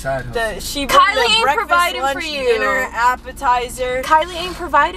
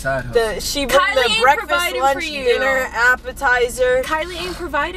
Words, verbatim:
Childhood. The, she brings Kylie ain't provided for you. Dinner, appetizer. Kylie ain't provided.